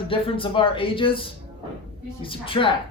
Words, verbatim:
the difference of our ages? You subtract.